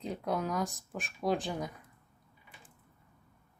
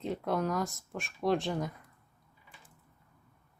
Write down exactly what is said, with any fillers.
кілька у нас пошкоджених.